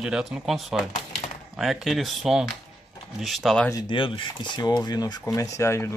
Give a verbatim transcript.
direto no console. Aí aquele som de estalar de dedos que se ouve nos comerciais do